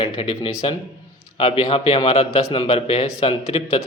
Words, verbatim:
है डेफिनेशन। अब यहाँ पे हमारा दस नंबर पे है संतृप्त